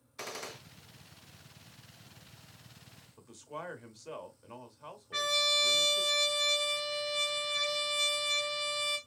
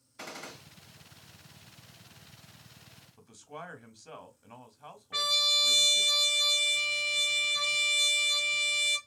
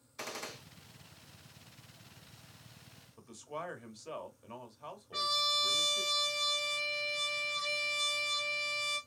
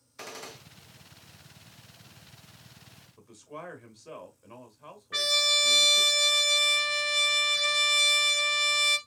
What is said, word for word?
But the squire himself and all his household were in the kitchen.